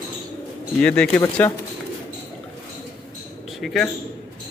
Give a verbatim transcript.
ये देखिए बच्चा, ठीक है।